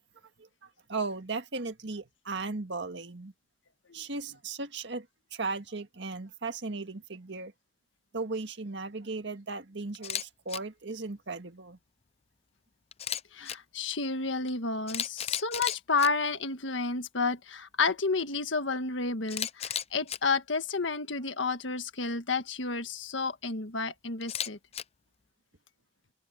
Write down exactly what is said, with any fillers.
Oh, definitely Anne Boleyn. She's such a tragic and fascinating figure. The way she navigated that dangerous court is incredible. She really was. So much power and influence, but ultimately so vulnerable. It's a testament to the author's skill that you are so invi- invested.